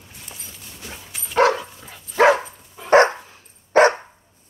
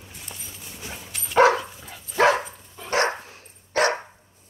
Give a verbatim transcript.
(no speech)